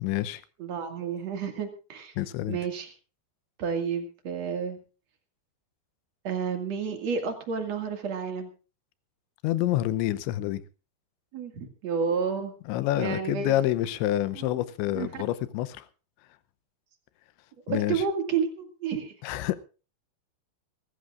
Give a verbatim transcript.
ماشي. ضايع. اسأل انت. ماشي. طيب آه، آه، مي ايه أطول نهر في العالم؟ هذا نهر النيل، سهلة دي. يوه. أنا يعني أكيد يعني ماشي. مش مش هغلط في جغرافية مصر. قلت ماشي. ممكن.